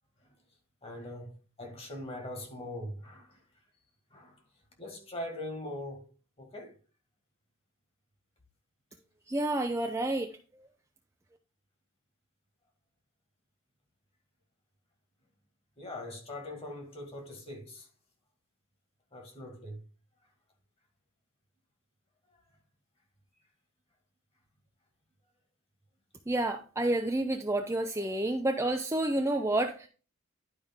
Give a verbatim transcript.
and uh, action matters more. Let's try doing more. Okay. Yeah, you are right. Yeah, starting from two thirty-six. Absolutely. Yeah, I agree with what you're saying, but also, you know what?